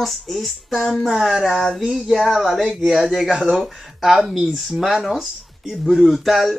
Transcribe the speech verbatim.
esta maravilla, ¿vale? Que ha llegado a mis manos. Y brutal,